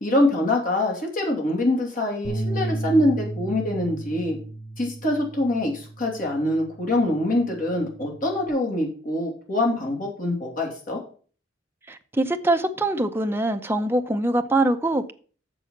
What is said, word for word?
이런 변화가 실제로 농민들 사이 신뢰를 쌓는 데 도움이 되는지, 디지털 소통에 익숙하지 않은 고령 농민들은 어떤 어려움이 있고 보완 방법은 뭐가 있어? 디지털 소통 도구는 정보 공유가 빠르고